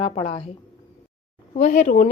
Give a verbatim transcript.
पड़ा है। वह रोने